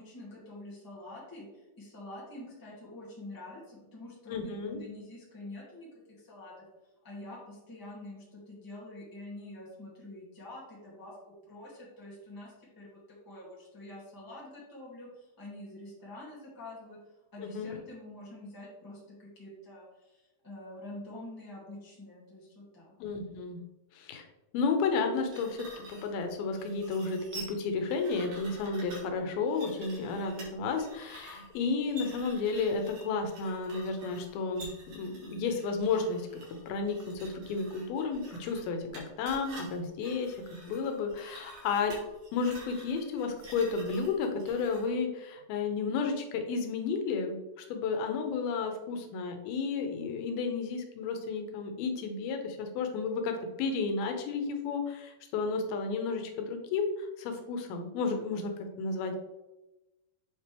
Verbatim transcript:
Обычно готовлю салаты, и салаты им, кстати, очень нравятся, потому что у них в Мгм. индонезийской нету никаких салатов, а я постоянно им что-то делаю, и они, я смотрю, едят и добавку просят. То есть у нас теперь вот такое вот, что я салат готовлю, они из ресторана заказывают, а Мгм. десерты мы можем взять просто какие-то, э, рандомные, обычные. То есть вот так. Мгм. Ну, понятно, что всё-таки попадаются у вас какие-то уже такие пути решения. Это на самом деле хорошо, очень рада за вас. И на самом деле это классно, наверное, что, м, есть возможность как-то проникнуться другими культурами, почувствовать, а как там, а как здесь, а как было бы. А может быть, есть у вас какое-то блюдо, которое вы, э, немножечко изменили, чтобы оно было вкусно и и индонезийским родственникам, и тебе? То есть, возможно, вы бы как-то переиначили его, что оно стало немножечко другим, со вкусом. Может можно как-то назвать